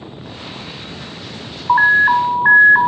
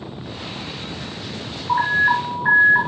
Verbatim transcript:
(no speech)